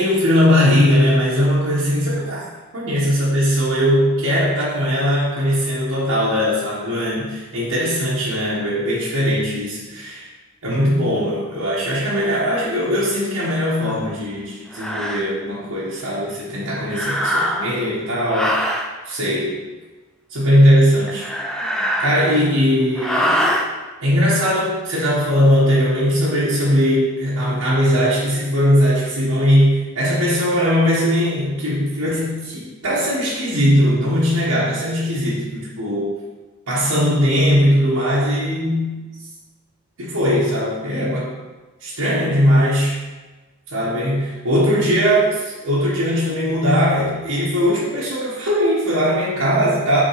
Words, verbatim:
Tem um frio na barriga, né? Mas é uma coisa assim que você ah, conhece essa pessoa, eu quero estar com ela conhecendo o total dela, sabe? Não é, é interessante, né? É bem diferente isso. É muito bom, eu, eu acho. Eu acho que é a melhor, eu, acho- eu, eu sinto que é a melhor forma de, de desenvolver alguma coisa, sabe? Você tentar conhecer a pessoa primeiro e tal. Sei. Super interessante. Cara, e, e é engraçado que você estava falando anteriormente sobre, sobre a, a amizade que se for, amizade que se vão, e essa pessoa é uma pessoa bem, que, que, vai ser- que tá sendo esquisito, não vou te negar, tá sendo esquisito, tipo, passando o tempo e tudo mais, e e foi, sabe? É uma- estranho demais, sabe? Outro dia, outro dia antes de eu me mudar, ele foi a última pessoa que eu falei, foi lá na minha casa e tal.